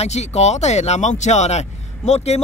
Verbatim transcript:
Anh chị có thể là mong chờ này, một cái